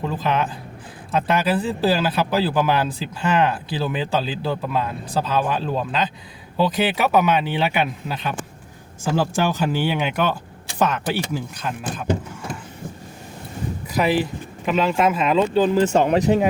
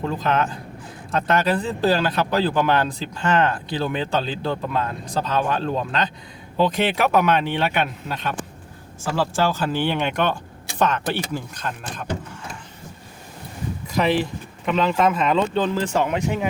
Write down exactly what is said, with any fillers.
คุณลูกค้าอัตราการสิ้นเปลืองนะครับก็อยู่ประมาณสิบห้ากิโลเมตรต่อลิตรโดยประมาณสภาวะรวมนะโอเคก็ประมาณนี้แล้วกันนะครับสำหรับเจ้าคันนี้ยังไงก็ฝากไปอีกหนึ่งคันนะครับใครกำลังตามหารถยนต์มือสองไม่ใช่ไง